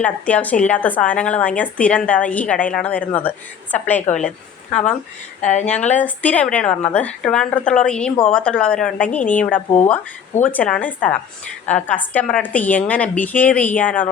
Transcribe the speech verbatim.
അത്യാവശ്യം ഇല്ലാത്ത സാധനങ്ങൾ വാങ്ങിയാൽ സ്ഥിരം എന്താ ഈ കടയിലാണ് വരുന്നത്, സപ്ലൈകോയിൽ. അപ്പം ഞങ്ങൾ സ്ഥിരം എവിടെയാണ് പറഞ്ഞത്, ട്രിവാൻഡ്രത്തുള്ളവർ ഇനിയും പോകാത്തുള്ളവരുണ്ടെങ്കിൽ ഇനിയും ഇവിടെ പോവുക. പൂച്ചലാണ് സ്ഥലം. കസ്റ്റമറുടെ അടുത്ത് എങ്ങനെ ബിഹേവ് ചെയ്യാനുള്ള